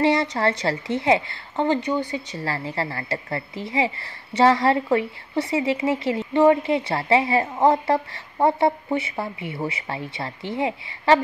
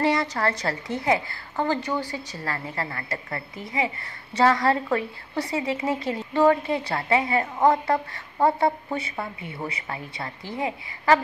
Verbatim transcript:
नया चाल चलती है और वो जोर से चिल्लाने का नाटक करती है, जहाँ हर कोई उसे देखने के लिए दौड़ के जाता है और तब और तब पुष्पा बेहोश पाई जाती है। अब